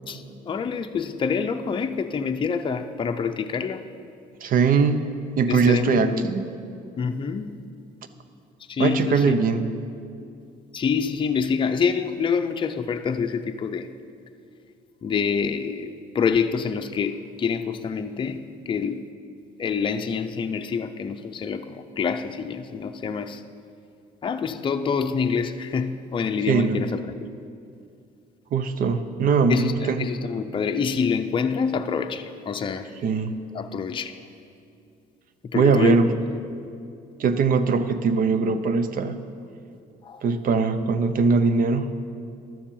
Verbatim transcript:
Órale, pues estaría loco, ¿eh? Que te metieras a, para practicarlo. Sí, y pues ya Estaría estoy muy aquí. bueno. Ujú. Voy a Sí, sí, checarle sí. bien. Sí, sí, sí, investiga. Sí, hay- luego hay muchas ofertas de ese tipo de, de proyectos en los que quieren justamente que el- el- la enseñanza sea inmersiva, que no solo sea como clases y ya, sino sea más, ah, pues todo, todo es en inglés o en el idioma que quieras Sí, aprender. justo. No, Eso está, eso está muy padre. Y si lo encuentras, aprovechalo. O sea, sí. aprovechalo. Voy Porque a te ver. digo, Ya tengo otro objetivo, yo creo, para esta, pues para cuando tenga dinero.